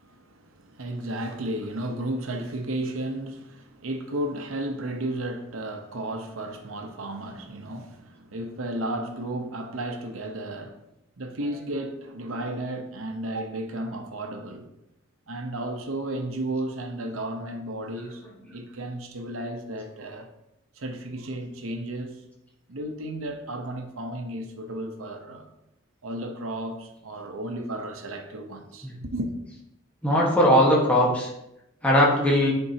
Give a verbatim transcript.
Exactly, you know, group certifications, it could help reduce that uh, cost for small farmers. You know, if a large group applies together, the fees get divided and uh, it become affordable. And also N G Os and the government bodies, it can stabilize that uh, certification changes. Do you think that organic farming is suitable for uh, all the crops or only for uh, selective ones? Not for all the crops. Adapt will